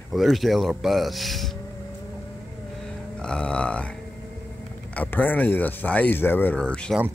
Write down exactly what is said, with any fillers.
Well, there's the yellow bus. Uh, apparently the size of it or something.